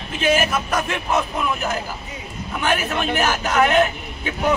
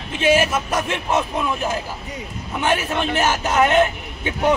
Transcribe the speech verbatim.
तो ये एक हफ्ता फिर पोस्टपोन हो जाएगा। हमारी समझ में आता है कि